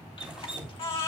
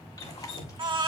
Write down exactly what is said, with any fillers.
(no speech)